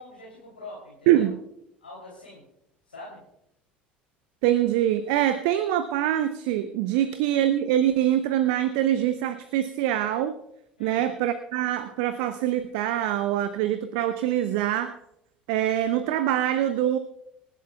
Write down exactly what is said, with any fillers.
objetivo próprio, entendeu? Algo assim, sabe? Entendi. É, tem uma parte de que ele, ele entra na inteligência artificial, né, Uhum. para para facilitar, ou acredito, para utilizar é, no trabalho